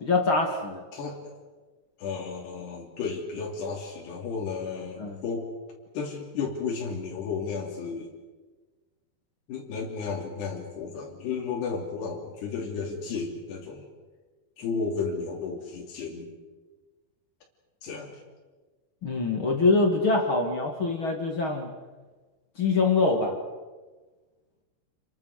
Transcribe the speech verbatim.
比较扎实的。它呃，对，比较扎实，然后呢，嗯都但是又不会像牛肉那样子，那那那样的那样的口感，就是说那种口感，我觉得应该是介于那种猪肉跟牛肉之间这样。嗯，我觉得比较好描述，应该就像鸡胸肉吧。